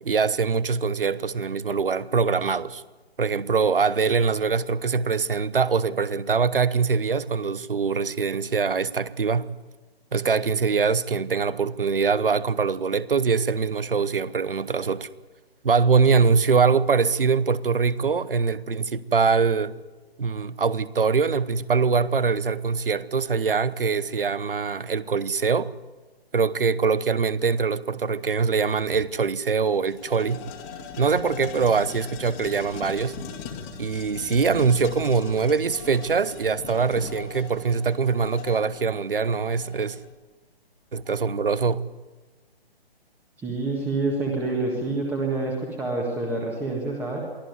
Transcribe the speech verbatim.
y hace muchos conciertos en el mismo lugar programados. Por ejemplo, Adele en Las Vegas creo que se presenta o se presentaba cada quince días cuando su residencia está activa. Entonces cada quince días quien tenga la oportunidad va a comprar los boletos y es el mismo show siempre, uno tras otro. Bad Bunny anunció algo parecido en Puerto Rico en el principal mm, auditorio, en el principal lugar para realizar conciertos allá que se llama el Coliseo. Creo que coloquialmente entre los puertorriqueños le llaman el Choliseo o el Choli. No sé por qué, pero así he escuchado que le llaman varios. Y sí, anunció como nueve diez fechas y hasta ahora recién que por fin se está confirmando que va a dar gira mundial, ¿no? Es, es, está asombroso. Sí, sí, está increíble. Sí, yo también había escuchado esto de la residencia, ¿sabes?